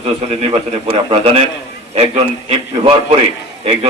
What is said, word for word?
নির্বাচনের পরে আপনারা জানেন একজন এমপি হওয়ার পরে একজন